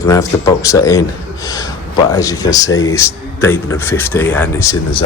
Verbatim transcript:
gonna have to box that in, but as you can see, it's deeper than fifty and it's in the zone.